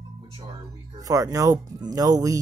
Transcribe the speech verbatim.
which are weaker. For no, no reason.